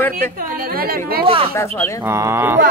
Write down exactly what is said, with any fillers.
Fuerte. Ah.